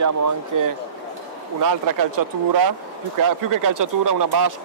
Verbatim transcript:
Abbiamo anche un'altra calciatura, più che, più che calciatura, una bascula.